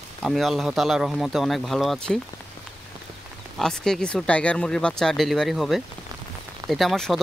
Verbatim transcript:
আমি আল্লাহ তাআলার রহমতে অনেক ভালো আছি। আজকে কিছু টাইগার মুরগির বাচ্চা ডেলিভারি হবে। এটা আমার সদর